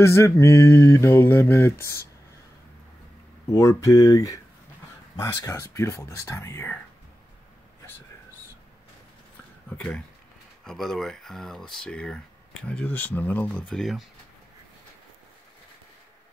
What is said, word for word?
Visit me, no limits. War Pig. Moscow's beautiful this time of year. Yes, it is. Okay. Oh, by the way, uh, let's see here. Can I do this in the middle of the video?